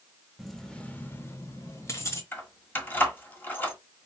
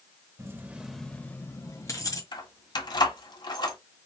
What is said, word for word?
(no speech)